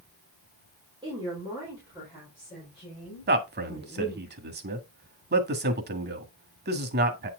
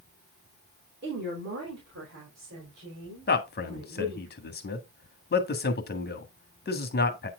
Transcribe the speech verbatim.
In your mind, perhaps, said Jane. Stop, friend, said he to the smith. Let the simpleton go. This is not pa-